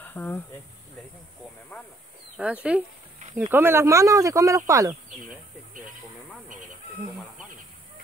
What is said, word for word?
Ah. Le dicen come mano. ¿Ah, sí? ¿Se come las manos o se come los palos? No es que se come mano, ¿verdad? Se come las manos.